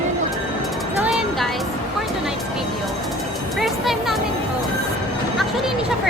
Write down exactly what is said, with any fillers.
So ayan guys, for tonight's video, first time namin to. Actually, hindi siya first